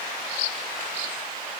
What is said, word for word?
(no speech)